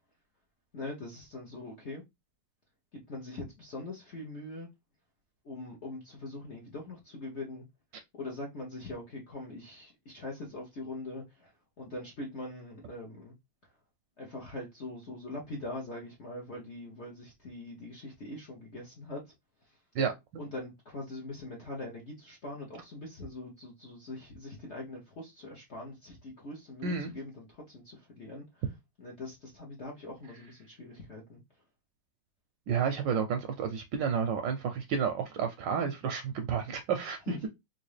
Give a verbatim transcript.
Ne, das ist dann so, okay, gibt man sich jetzt besonders viel Mühe, um um zu versuchen, irgendwie doch noch zu gewinnen? Oder sagt man sich: „Ja, okay, komm, ich ich scheiße jetzt auf die Runde“, und dann spielt man, ähm, einfach halt so so so lapidar, sage ich mal, weil die weil sich die die Geschichte eh schon gegessen hat. Ja. Und dann quasi so 'n bisschen mentale Energie zu sparen und auch so 'n bisschen so so so sich sich den eigenen Frust zu ersparen, sich die größte Mühe zu Mhm. geben, dann trotzdem zu verlieren. Ne, das das habe ich da habe ich auch immer so 'n bisschen Schwierigkeiten. Ja, ich habe halt auch ganz oft also, ich bin dann halt auch einfach ich gehe dann oft AFK, ich wurde auch schon gebannt dafür.